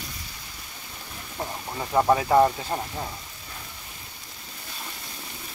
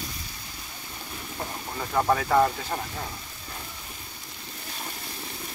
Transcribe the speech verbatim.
Bueno, con nuestra paleta artesana, claro.